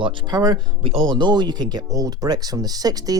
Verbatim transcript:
Much power. We all know you can get old bricks from the sixties